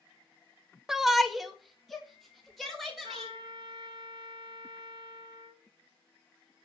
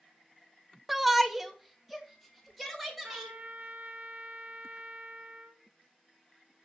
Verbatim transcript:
Who are you? Get, get away from me!